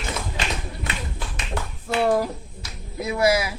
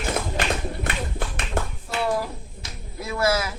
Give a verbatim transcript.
So we were